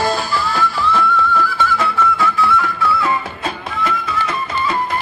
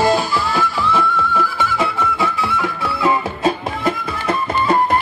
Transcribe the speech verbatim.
(no speech)